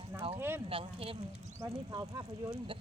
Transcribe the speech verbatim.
หนังเข้มหนังเข้มวันนี้เผาภาพยนตร์